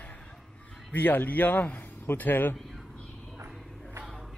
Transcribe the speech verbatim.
Vialia Hotel.